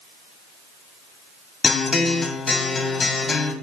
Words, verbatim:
(no speech)